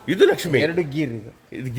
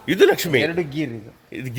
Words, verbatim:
ಇದು ಲಕ್ಷ್ಮಿ ಎರಡು ಗೀರ್ ಇದು ಇದು